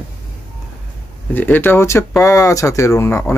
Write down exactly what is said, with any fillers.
এটা হচ্ছে পাঁচ হাতের ওড়না।